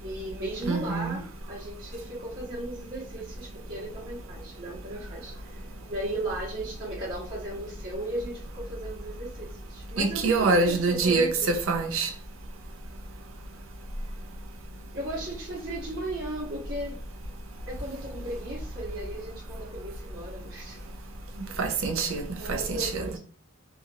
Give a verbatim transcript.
E mesmo uhum. lá, a gente ficou fazendo os exercícios, porque ele também faz, o Leandro também faz. E aí lá a gente também, cada um fazendo o seu, e a gente ficou fazendo os exercícios. Mas e que horas do dia que você faz? Eu gosto de fazer de manhã, porque é quando eu tô com preguiça, e aí a gente, quando a preguiça embora. Faz sentido, faz sentido.